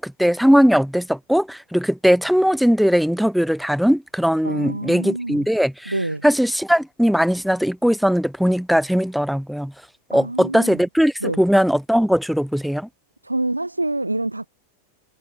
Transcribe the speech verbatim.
그때 상황이 어땠었고 그리고 그때 참모진들의 인터뷰를 다룬 그런 얘기들인데 네. 사실 시간이 많이 지나서 잊고 있었는데 보니까 재밌더라고요. 어 음. 어떠세요? 넷플릭스 보면 어떤 거 주로 보세요? 저는 사실 이런 다